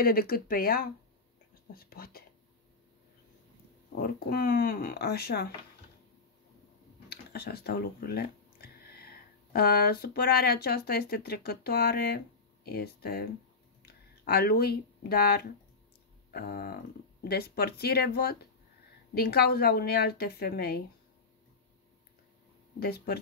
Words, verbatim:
decât pe ea. Asta se poate. Oricum, așa. Așa stau lucrurile. Uh, supărarea aceasta este trecătoare, este a lui, dar uh, despărțire văd din cauza unei alte femei. Despărțire.